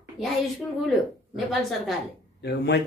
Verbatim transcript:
यहाँ स्कुल खुल्यो नेपाल सरकारले।